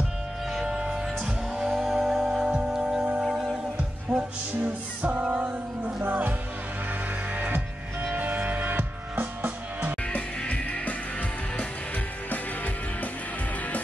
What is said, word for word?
What you saw in the night.